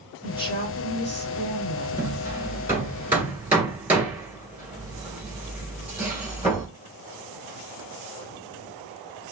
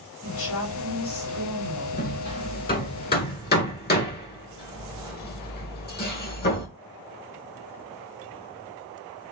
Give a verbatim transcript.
Japanese standard.